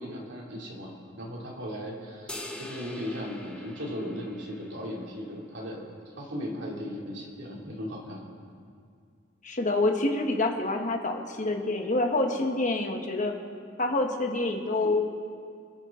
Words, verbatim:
会看，但是很喜欢。然后他后来就是我有印象，就是制作人那种性质，导演性质，他的他后面拍的电影也很也很也很好看。是的，我其实比较喜欢他早期的电影，因为后期的电影，我觉得他后期的电影都